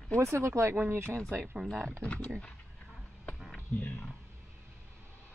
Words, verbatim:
What's it look like when you translate from that to here? Yeah.